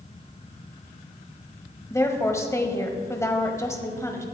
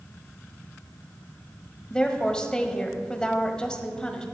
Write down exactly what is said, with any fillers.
Therefore stay here, for thou art justly punished.